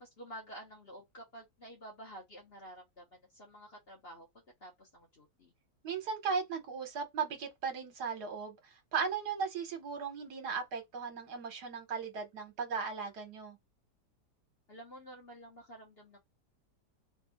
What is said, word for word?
mas gumagaan ang loob kapag naibabahagi ang nararamdaman sa mga katrabaho pagkatapos ng duty. Minsan kahit nag-uusap, mabigat pa rin sa loob. Paano niyo nasisigurong hindi naapektuhan ng emosyon ng kalidad ng pag-aalaga niyo? Alam mo, normal lang makaramdam ng